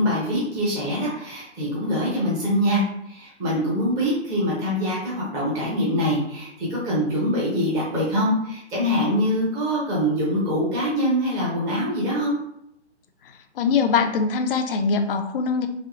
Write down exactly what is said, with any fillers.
Bài viết chia sẻ đó thì cũng gửi cho mình xin nha. Mình cũng muốn biết khi mà tham gia các hoạt động trải nghiệm này thì có cần chuẩn bị gì đặc biệt không? Chẳng hạn như có cần dụng cụ cá nhân hay là quần áo gì đó không? Có nhiều bạn từng tham gia trải nghiệm ở khu nông nghiệp